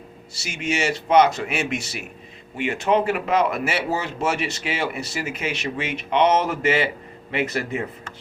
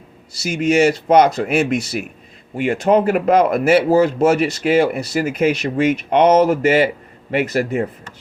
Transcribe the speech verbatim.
C B S, Fox, or N B C. When you're talking about a network's budget, scale, and syndication reach, all of that makes a difference.